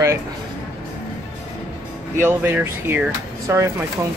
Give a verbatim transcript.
Alright, the elevator's here. Sorry if my phone